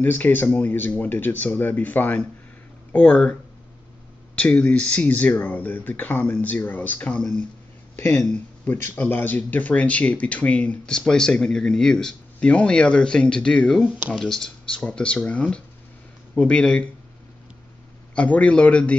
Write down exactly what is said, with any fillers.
In this case, I'm only using one digit, so that'd be fine. Or to the C zero, the, the common zeros, common pin, which allows you to differentiate between display segment you're going to use. The only other thing to do, I'll just swap this around, will be to, I've already loaded the